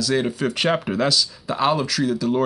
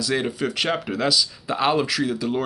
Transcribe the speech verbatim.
Isaiah the fifth chapter. That's the olive tree that the Lord